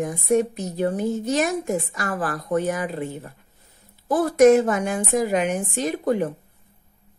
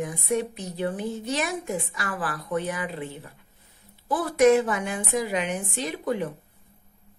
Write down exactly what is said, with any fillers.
Cepillo mis dientes abajo y arriba. Ustedes van a encerrar en círculo.